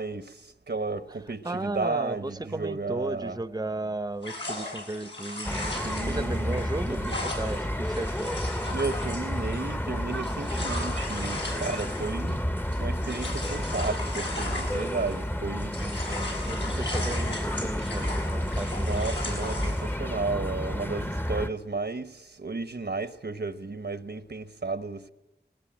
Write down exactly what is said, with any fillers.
mais aquela competitividade. Ah, você de comentou jogar... de jogar o Expedition Territory. Você já terminou o jogo? Meu, eu terminei, terminei recentemente. Cara, foi uma experiência fantástica, assim, de verdade. Foi uma sensacional. É uma das histórias mais originais que eu já vi, mais bem pensadas, assim.